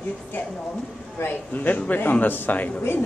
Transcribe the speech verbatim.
You're getting on. Right. A little bit on the side.